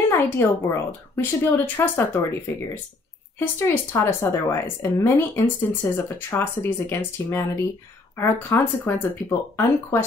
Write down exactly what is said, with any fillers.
In an ideal world, we should be able to trust authority figures. History has taught us otherwise, and many instances of atrocities against humanity are a consequence of people unquestioning